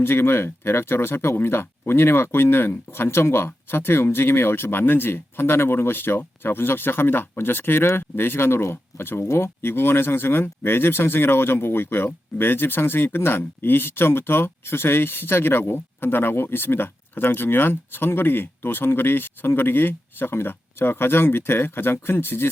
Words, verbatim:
움직임을 대략적으로 살펴봅니다. 본인이 갖고 있는 관점과 차트의 움직임이 얼추 맞는지 판단해보는 것이죠. 자, 분석 시작합니다. 먼저 스케일을 네 시간으로 맞춰보고 이 구간의 상승은 매집 상승이라고 전 보고 있고요. 매집 상승이 끝난 이 시점부터 추세의 시작이라고 판단하고 있습니다. 가장 중요한 선그리기, 또 선그리, 선그리기 시작합니다. 자, 가장 밑에 가장 큰 지지